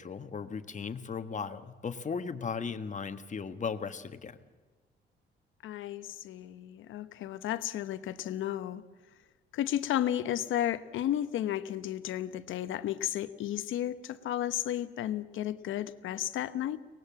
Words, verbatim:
or routine for a while before your body and mind feel well rested again. I see. Okay, well, that's really good to know. Could you tell me, is there anything I can do during the day that makes it easier to fall asleep and get a good rest at night?